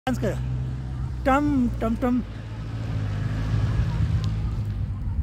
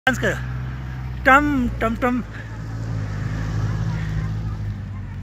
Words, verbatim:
Dance करो टम टम टम।